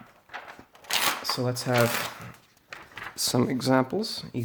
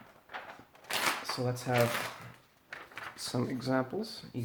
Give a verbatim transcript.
So let's have some examples.